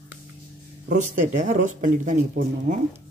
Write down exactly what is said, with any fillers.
ரோஸ்டடை roast பண்ணிட்டு தான் நீங்கள் போடணும்.